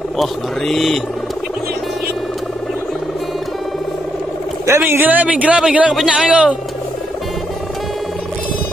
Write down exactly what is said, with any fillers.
Wah, ngeri. Eh, minggir, minggir, minggir, kepenyak, Miko.